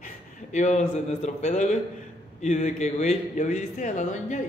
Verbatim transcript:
íbamos en nuestro pedo, güey. Y de que, güey, ¿ya viste a la doña?